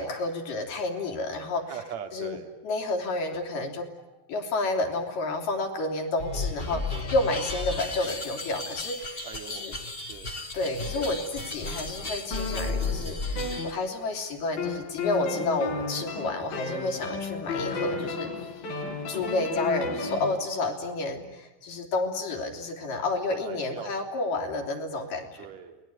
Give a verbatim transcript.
颗就觉得太腻了，然后就是那一盒汤圆就可能就又放在冷冻库，然后放到隔年冬至，然后又买新的把旧的丢掉。可是，哎呦，对，可是我自己还是会倾向于，就是我还是会习惯，就是即便我知道我们吃不完，我还是会想要去买一盒，就是煮给家人，就是说哦，至少今年就是冬至了，就是可能哦又一年快要过完了的那种感觉。